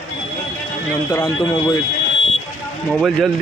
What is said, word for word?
नंतर आणतो mobile mobile जल्दी